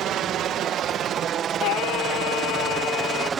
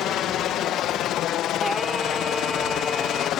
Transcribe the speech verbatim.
(no speech)